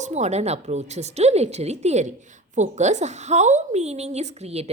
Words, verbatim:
modern approaches to literary theory. Focus how meaning is created